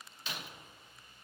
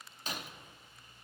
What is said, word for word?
(no speech)